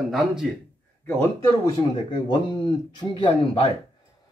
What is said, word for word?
남짓, 그러니까 원대로 보시면 돼요. 원, 중기 아니면 말.